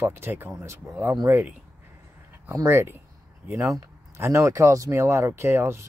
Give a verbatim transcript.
fucking take on this world. I'm ready. I'm ready. You know? I know it causes me a lot of chaos,